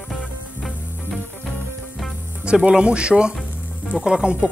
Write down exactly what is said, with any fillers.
Cebola murchou, vou colocar um pouco